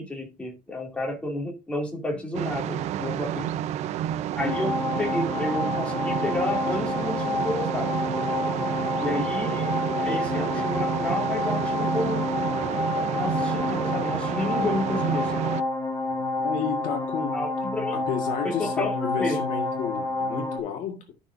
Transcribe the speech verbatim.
que é um cara que eu não, não simpatizo nada. Aí eu peguei, eu consegui pegar a dança no time que eu gostava. E aí, esse é o time natural, mas é um time que eu não assisti, sabe? Não assisti nenhum jogo com esse músico. Aí tá com, ah, apesar de ser um investimento muito alto,